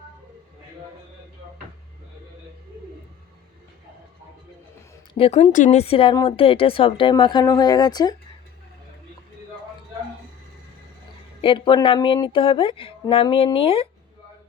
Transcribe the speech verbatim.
দেখুন চিনি শিরার মধ্যে এটা সবটাই মাখানো হয়ে গেছে। এরপর নামিয়ে নিতে হবে। নামিয়ে নিয়ে